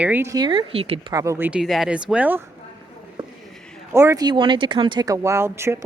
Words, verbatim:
married here, you could probably do that as well. Or if you wanted to come take a wild trip